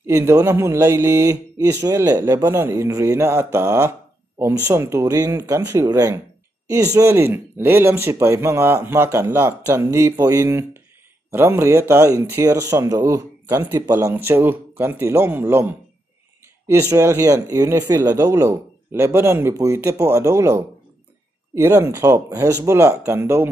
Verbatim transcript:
in dona mun laili Israel le Lebanon in rina ata omson turin kan hriu reng Israelin leilam sipai manga makan lak chan ni po in ramriata in thier son ro kan ti palang cheu kan ti lom lom Israel hian unifil adolo Lebanon mi puite po adolo Iran thop Hezbollah kan do